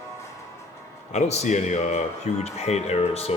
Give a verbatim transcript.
I don't see any uh, huge paint errors so